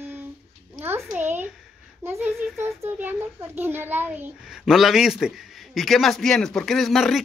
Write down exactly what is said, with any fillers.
No sé. No sé si está estudiando porque no la vi. ¿No la viste? ¿Y qué más tienes? ¿Por qué eres más rico?